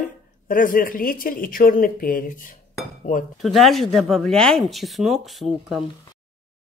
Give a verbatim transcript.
разрыхлитель и черный перец. Вот. Туда же добавляем чеснок с луком.